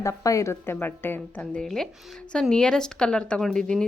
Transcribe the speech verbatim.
ದಪ್ಪ ಇರುತ್ತೆ ಬಟ್ಟೆ ಅಂತಂದೇಳಿ. ಸೊ ನಿಯರೆಸ್ಟ್ ಕಲರ್ ತೊಗೊಂಡಿದ್ದೀನಿ.